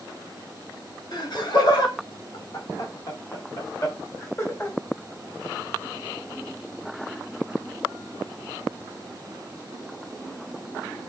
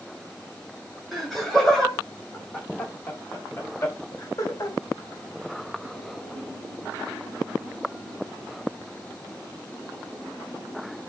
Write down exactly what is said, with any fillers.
(no speech)